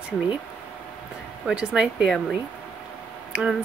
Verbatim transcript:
to me, which is my family. And